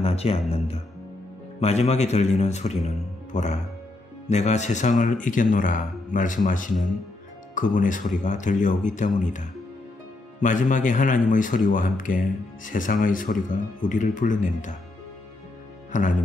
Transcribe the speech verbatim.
나지 않는다. 마지막에 들리는 소리는 보라, 내가 세상을 이겼노라 말씀하시는 그분의 소리가 들려오기 때문이다. 마지막에 하나님의 소리와 함께 세상의 소리가 우리를 불러낸다. 하나님